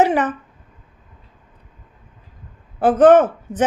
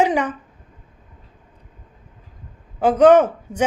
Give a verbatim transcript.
ना. अगं